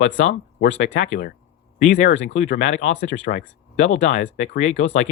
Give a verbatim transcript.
but some were spectacular. These errors include dramatic off-center strikes, double dives that create ghost-like